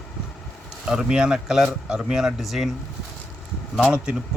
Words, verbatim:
அருமையான கலர், அருமையான டிசைன். நானூற்றி முப்பது